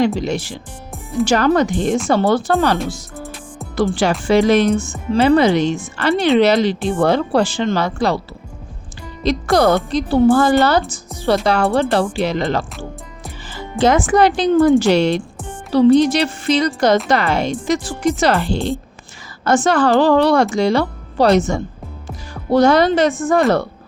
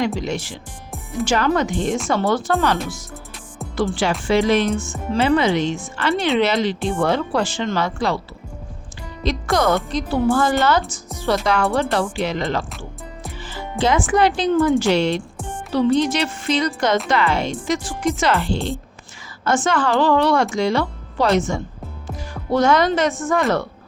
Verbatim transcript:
Manipulation, ज्यामध्ये समोरचा माणूस तुमच्या फिलिंग्स, मेमरीज आणि रिॲलिटीवर क्वेश्चन मार्क लावतो, इतकं की तुम्हालाच स्वतःवर डाऊट यायला लागतो. गॅसलायटिंग म्हणजे तुम्ही जे फील करताय ते चुकीचं आहे असं हळूहळू घातलेलं पॉयझन. उदाहरण द्यायचं झालं